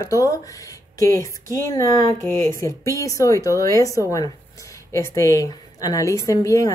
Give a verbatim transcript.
todo, qué esquina, que si el piso y todo eso. Bueno, este, analicen bien.